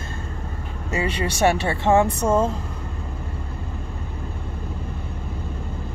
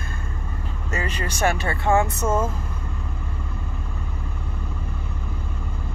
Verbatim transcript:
There's your center console.